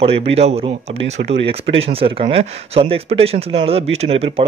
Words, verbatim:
படம் எப்படிடா வரும் அப்படின்னு சொல்லிட்டு ஒரு எக்ஸ்பெக்டேஷன்ஸாக இருக்காங்க. ஸோ அந்த எக்ஸ்பெக்டேஷன்ஸ்னால தான் பீஸ்ட் நிறைய பேர் படம்